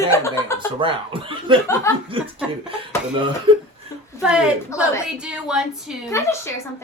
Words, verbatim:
hand dance around. Just kidding. But, uh, but, yeah. but we do want to kind of share something.